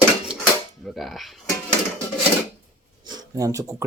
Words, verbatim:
बघा आमचं कुकड